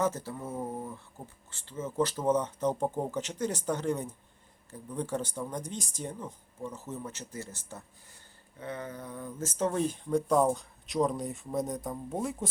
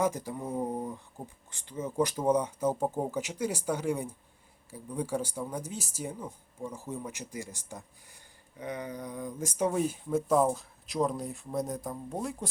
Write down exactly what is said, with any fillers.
Тому коштувала та упаковка чотириста гривень, якби використав на двісті, ну, порахуємо чотириста. Листовий метал чорний, в мене там були куски.